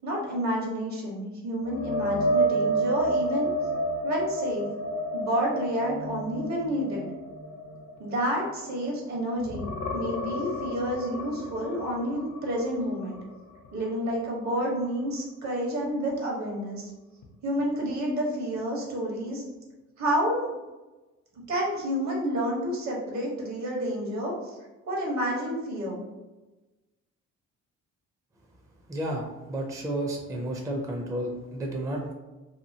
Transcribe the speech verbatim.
Not imagination. Human imagine the danger even when safe. Bird react only when needed. That saves energy. Maybe fear is useful only in present moment. Living like a bird means courage and with awareness. Human create the fear stories. How can human learn to separate real danger or imagined fear? Yeah, but shows emotional control. They do not